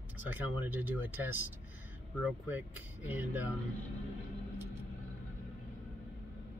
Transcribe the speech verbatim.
So I kind of wanted to do a test real quick and um,